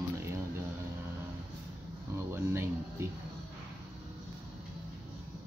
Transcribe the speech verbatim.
muna yung uh, mga one ninety.